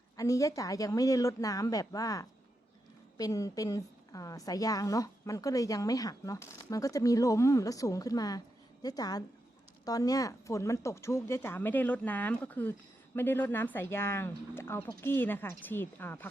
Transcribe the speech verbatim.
อันนี้ย่าจ๋ายังไม่ได้รดน้ำแบบว่าเป็นเป็นสายยางเนาะมันก็เลยยังไม่หักเนาะมันก็จะมีล้มแล้วสูงขึ้นมาย่าจ๋าตอนเนี้ยฝนมันตกชุกย่าจ๋าไม่ได้รดน้ำก็คือไม่ได้รดน้ำสายยางจะเอาพ็อกกี้นะคะฉีดผัก